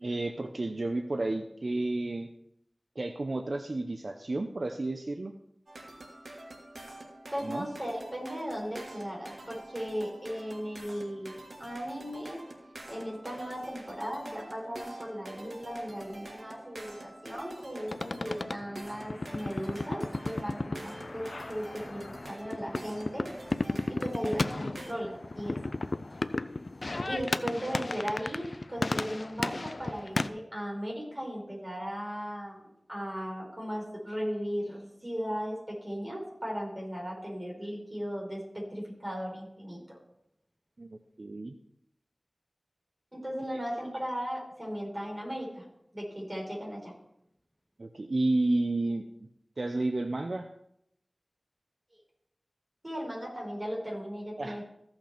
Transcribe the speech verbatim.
eh, porque yo vi por ahí que, que hay como otra civilización, por así decirlo, Pues no sé, ¿no? depende de dónde quedaras, porque en el anime, en esta nueva temporada, ya pasaron por la isla de la nueva civilización, que es donde están las medusas, que básicamente que se critican a la gente, y pues ahí las controlan, y eso. Y después de vencer ahí, construyeron un barco para irse a América y empezar a, a, como a revivir ciudades pequeñas para empezar a tener líquido despetrificador infinito. Ok. Entonces la nueva temporada se ambienta en América, de que ya llegan allá. Ok. ¿Y te has leído el manga? Sí, el manga también ya lo terminé, ya tiene